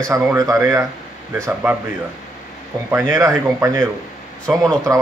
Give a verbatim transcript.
esa noble tarea de salvar vidas. Compañeras y compañeros, somos los trabajadores.